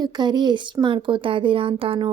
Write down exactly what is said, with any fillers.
ಕರಿ ಎಷ್ಟು ಮಾಡ್ಕೋತಾ ಇದ್ದೀರಾ ಅಂತ ನೋಡಿ.